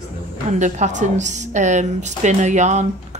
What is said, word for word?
And the patterns um, spinner yarn